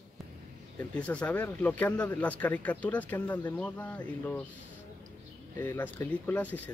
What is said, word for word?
Empiezas a ver lo que anda, las caricaturas que andan de moda y los eh, las películas y se